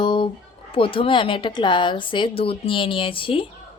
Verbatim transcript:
তো প্রথমে আমি একটা গ্লাসে দুধ নিয়ে নিয়েছি।